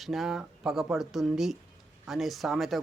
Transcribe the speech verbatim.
కృష్ణ పగపడుతుంది అనే సామెత